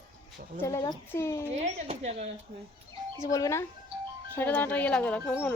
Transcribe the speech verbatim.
চলে যাচ্ছি। কিছু বলবে না? সেটা দাঁড়াটা ইয়ে লাগবে না কেমন